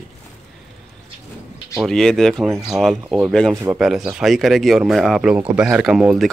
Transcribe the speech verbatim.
और ये देख लें हाल। और बेगम साहब पहले सफाई करेगी और मैं आप लोगों को बाहर का मॉल दिखा